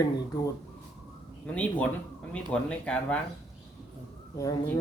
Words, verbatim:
นี่ดูดมันมีผลมันมีผลในการวาง